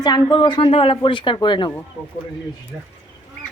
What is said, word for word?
চান করবো, সন্ধ্যাবেলা পরিষ্কার করে নেবো।